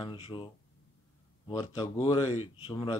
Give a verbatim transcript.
ورته ګورئ څومره